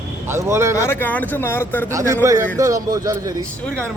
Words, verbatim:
അതുപോലെ കാണിച്ച നാറത്തരത്തിൽ എന്താ സംഭവിച്ചാലും ശരി ഒരു കാര്യം